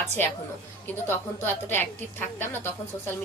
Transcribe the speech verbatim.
আছে এখনো, কিন্তু তখন তো এতটা অ্যাক্টিভ থাকতাম না, তখন সোশ্যাল